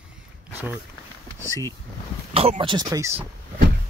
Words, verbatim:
So see how much space